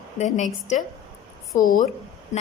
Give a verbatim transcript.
Then next four,